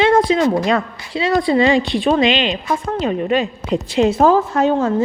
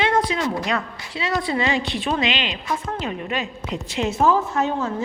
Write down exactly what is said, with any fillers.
신에너지는 뭐냐? 신에너지는 기존의 화석연료를 대체해서 사용하는